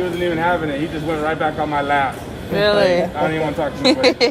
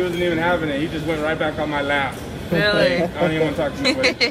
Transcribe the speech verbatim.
He wasn't even having it. He just went right back on my lap. Really? I don't even want to talk to you.